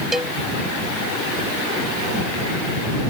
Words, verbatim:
(no speech)